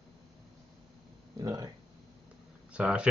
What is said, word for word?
No. So I feel